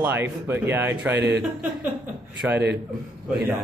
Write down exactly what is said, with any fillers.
life, but yeah, I try to try to you know